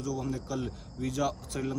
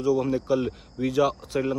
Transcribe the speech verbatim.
जो हमने कल वीज़ा श्रीलंका